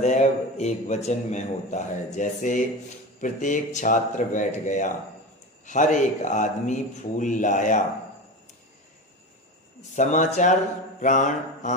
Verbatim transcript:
सदैव एक वचन में होता है। जैसे प्रत्येक छात्र बैठ गया, हर एक आदमी फूल लाया। समाचार प्राण